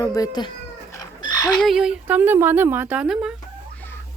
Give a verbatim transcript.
робити. Ой-ой-ой, там нема, нема, та нема.